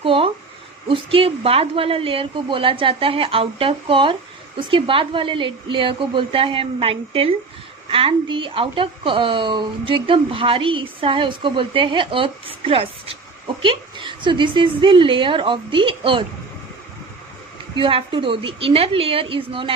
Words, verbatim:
को, उसके बाद वाला लेयर को बोला जाता है आउटर कोर, उसके बाद वाले लेयर को बोलता है मेंटल, एंड दी आउटर जो एकदम भारी हिस्सा है उसको बोलते हैं earth crust. Okay, so this is the layer of the earth. You have to know the inner layer is known